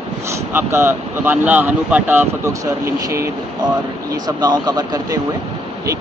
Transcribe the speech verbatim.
आपका वानला, हनुपाटा, फतोकसर, लिंगशेद और ये सब गांव कवर करते हुए